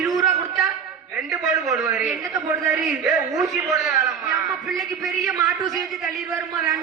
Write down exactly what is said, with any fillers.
இருபது ரூபா கொடுத்தா ரெண்டு போடு போடுவாரு. என்னத்த போடுதாரு? ஊசி போடுற வேலைம்மா. அம்மா பிள்ளைக்கு பெரிய மாட்டு ஊசி வச்சு தள்ளிடுவாருமா. வேண்டாம்.